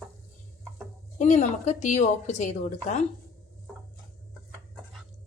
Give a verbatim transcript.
ഇനി നമുക്ക് തീ ഓഫ് ചെയ്ത് കൊടുക്കാം.